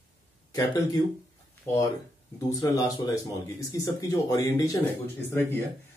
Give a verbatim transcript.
Capital Q और दूसरा last वाला स्मॉल की, इसकी सबकी जो ओरिएंटेशन है कुछ इस तरह की है।